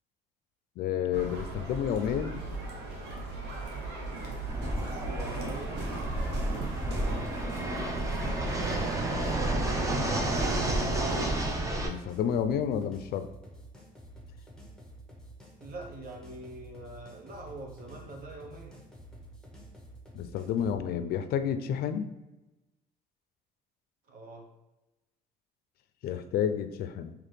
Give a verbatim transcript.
آه، بنستخدمه يوميا. بنستخدمه يوميا ولا مش شرط؟ لا يعني آه، لا هو في زماننا ده يوميا. بنستخدمه يوميا. بيحتاج يتشحن؟ اه. يحتاج يتشحن.